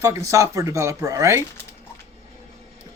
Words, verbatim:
fucking software developer, alright?